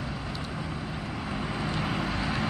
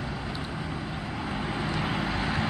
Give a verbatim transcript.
(no speech)